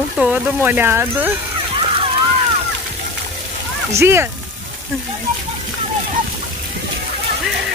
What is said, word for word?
Todo molhado. Gia!